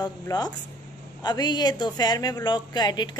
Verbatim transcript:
Blogs. अभी ये दोपहर में ब्लॉग को एडिट